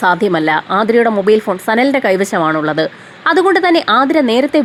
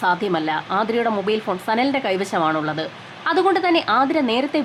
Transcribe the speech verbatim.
സാധ്യമല്ല. ആതിരയുടെ mobile phone സനലിന്റെ കൈവശമാണുള്ളത്. അതുകൊണ്ട് തന്നെ ആതിര നേരത്തെ